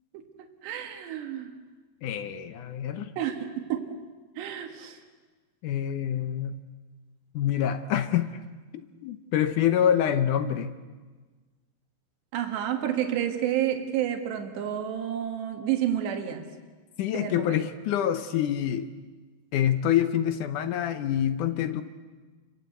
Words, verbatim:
Eh, a ver. eh, mira, prefiero la del nombre. Ajá, porque crees que, que de pronto disimularías Sí, en es el que, por momento. ejemplo, si eh, estoy el fin de semana y ponte tú.